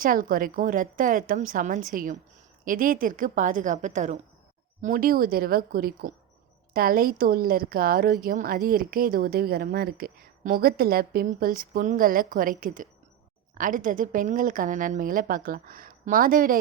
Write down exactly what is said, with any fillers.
காய்ச்சல் குறைக்கும், இரத்த அழுத்தம் சமன் செய்யும், இதயத்திற்கு பாதுகாப்பு தரும், முடி உதிர்வை குறிக்கும், தலை தோலில் இருக்க ஆரோக்கியம் அதிகரிக்க இது உதவிகரமாக இருக்குது. முகத்தில் பிம்பிள்ஸ் புண்களை குறைக்குது. அடுத்தது பெண்களுக்கான நன்மைகளை பார்க்கலாம். மாதவிடாய்